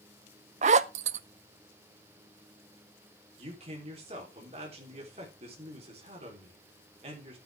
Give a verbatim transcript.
You can yourself imagine the effect this news has had on me and your